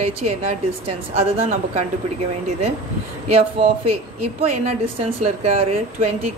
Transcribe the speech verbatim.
என்ன டிஸ்டன்ஸ் அதை தான் நம்ம கண்டுபிடிக்க வேண்டியது. எஃப் ஆஃப் ஏ இப்போ என்ன டிஸ்டன்ஸில் இருக்காரு, டுவெண்ட்டி